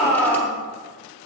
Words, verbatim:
(no speech)